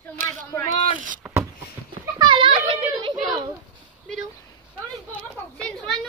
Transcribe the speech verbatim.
So my bottom Come right. on. No, no, middle. Middle. Middle. Since when